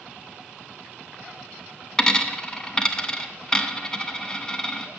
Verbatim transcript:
(no speech)